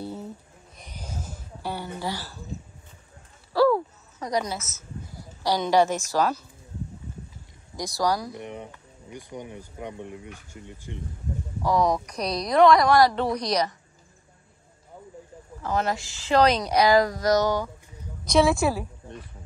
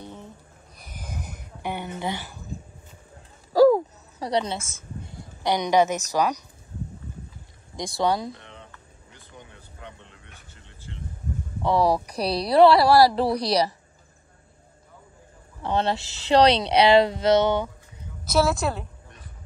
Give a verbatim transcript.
And uh, oh my goodness. And uh, this one. This one. Uh, this one is probably this chili chili. Okay, you know what I want to do here? I want to showing Ervil chili chili.